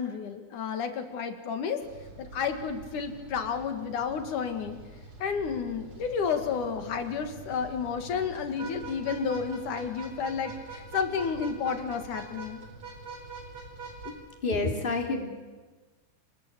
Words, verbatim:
unreal, uh, like a quiet promise that I could feel proud without showing it. And did you also hide your uh, emotion a little, even though inside you felt like something important was happening? Yes, I hid